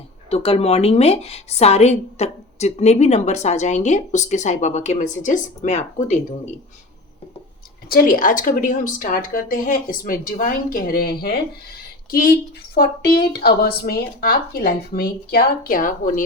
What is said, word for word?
तो कल मॉर्निंग में सारे तक जितने भी नंबर्स आ जाएंगे उसके साईं बाबा के मैसेजेस मैं आपको दे दूंगी। चलिए आज का वीडियो हम स्टार्ट करते हैं। इसमें डिवाइन कह रहे हैं कि अड़तालीस आवर्स में आपकी लाइफ में क्या क्या होने